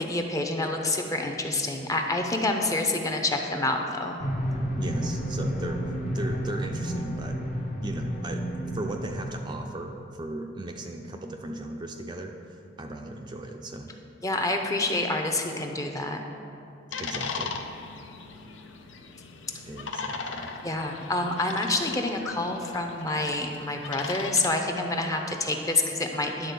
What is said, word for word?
Wikipedia page, and it looks super interesting. I, I think I'm seriously going to check them out, though. Yes, so they're they're they're interesting, but you know, I, for what they have to offer for mixing a couple different genres together, I rather enjoy it. So yeah, I appreciate artists who can do that. Exactly. Exactly. Yeah, um, I'm actually getting a call from my my brother, so I think I'm gonna have to take this because it might be